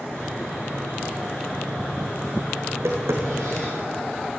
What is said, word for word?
(no speech)